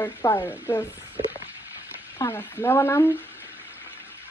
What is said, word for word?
excited, just kind of smelling them.